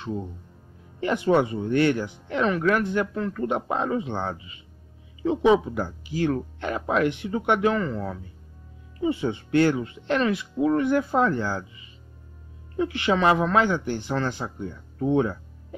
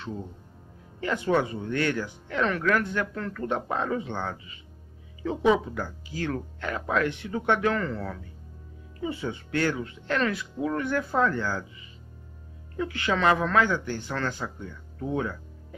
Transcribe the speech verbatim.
cachorro, e as suas orelhas eram grandes e pontudas para os lados, e o corpo daquilo era parecido com a de um homem, e os seus pelos eram escuros e falhados. E o que chamava mais atenção nessa criatura